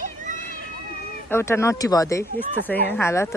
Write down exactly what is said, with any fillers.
एउटा नटी भदै यस्तो छ यहाँ हालत।